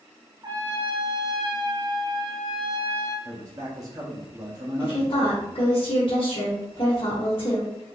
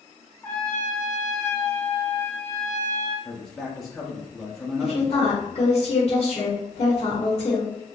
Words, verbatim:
Her back was covered with blood from another. If your thought goes to your gesture, their thought will too.